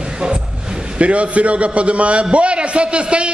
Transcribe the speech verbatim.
Вперед, Серега, поднимаем. Боря, что ты стоишь?